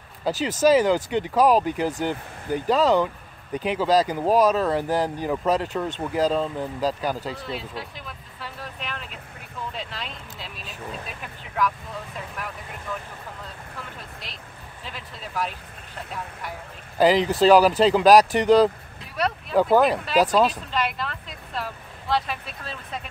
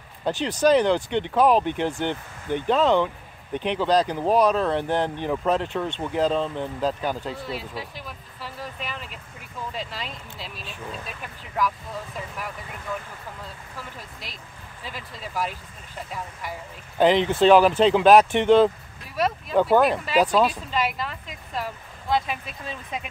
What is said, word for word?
And she was saying, though, it's good to call because if they don't, they can't go back in the water, and then, you know, predators will get them, and that kind of takes care of the fish. Especially once the sun goes down, it gets pretty cold at night, and I mean, if, sure. if their temperature drops below a certain amount, they're going to go into a comatose state, and eventually their body's just going to shut down entirely. And you can say y'all going to take them back to the we will, yep, aquarium. We take them back, That's we awesome. We do some diagnostics. Um, a lot of times they come in with second